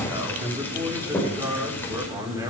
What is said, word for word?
And the boys and guards were on their